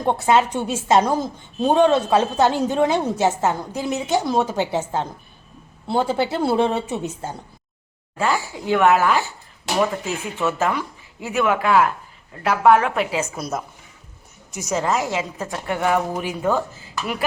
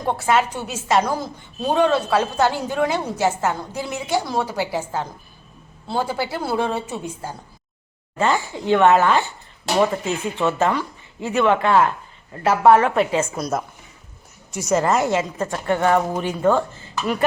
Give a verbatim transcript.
ఇంకొకసారి చూపిస్తాను. మూడో రోజు కలుపుతాను, ఇందులోనే ఉంచేస్తాను. దీని మీదకే మూత పెట్టేస్తాను. మూత పెట్టి మూడో రోజు చూపిస్తాను. ఇవాళ మూత తీసి చూద్దాం. ఇది ఒక డబ్బాలో పెట్టేసుకుందాం. చూసారా ఎంత చక్కగా ఊరిందో. ఇంకా